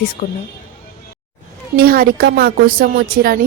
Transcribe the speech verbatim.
తీసుకున్నాం. నిహారిక మా కోసం వచ్చిరని